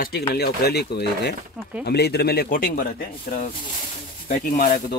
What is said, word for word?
Plastic ನಲ್ಲಿ ಅವು ಕಲಿಕೆ ಇದೆ. ಆಮೇಲೆ ಇದ್ರ ಮೇಲೆ ಕೋಟಿಂಗ್ ಬರುತ್ತೆ, ಈ ತರ ಪ್ಯಾಕಿಂಗ್ ಮಾಡಾಕೋದು